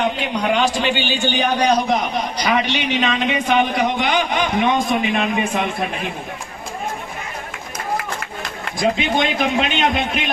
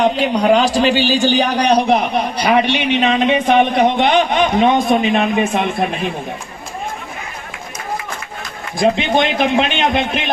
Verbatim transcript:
आपके महाराष्ट्र में भी लीज लिया गया होगा, हार्डली निन्यानवे साल का होगा, नौ सौ निन्यानवे साल का नहीं होगा। जब भी कोई कंपनी या फैक्ट्री